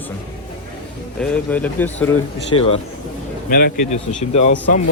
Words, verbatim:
Ee, böyle bir sürü bir şey var. Merak ediyorsun, şimdi alsam mı?